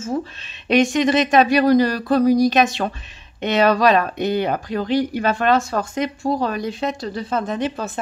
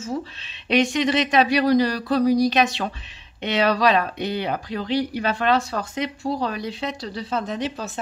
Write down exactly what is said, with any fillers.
vous et essayer de rétablir une communication. Et euh, voilà, et a priori, il va falloir se forcer pour euh, les fêtes de fin d'année pour ça.